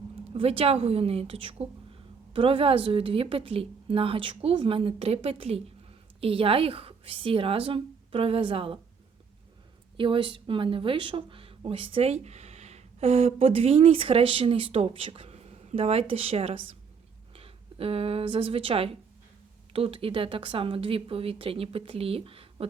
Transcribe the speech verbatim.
Витягую ниточку, пров'язую дві петлі. На гачку в мене три петлі. І я їх всі разом пров'язала. І ось у мене вийшов ось цей е, подвійний схрещений стовпчик. Давайте ще раз. Е, зазвичай тут іде так само дві повітряні петлі. От